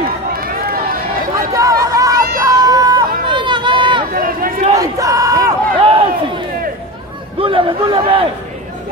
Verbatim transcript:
¡Dúllame, dúllame!